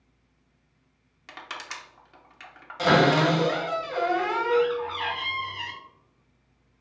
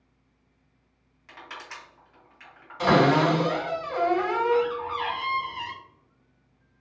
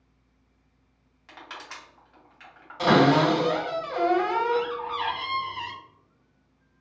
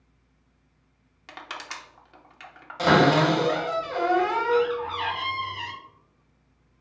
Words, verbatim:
(no speech)